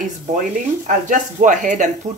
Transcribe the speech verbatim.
is boiling, I'll just go ahead and put